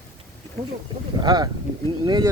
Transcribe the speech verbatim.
হ্যাঁ নিয়ে